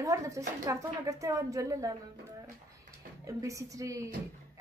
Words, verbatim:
النهارده بتشيل كرتونه جبتها جولة من ام بي سي ثري